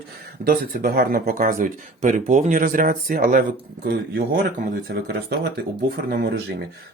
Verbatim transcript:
Досить себе гарно показують при повній розрядці, але його рекомендується використовувати у буферному режимі.